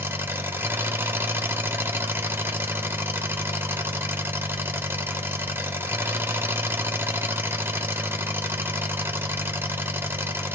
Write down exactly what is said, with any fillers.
(no speech)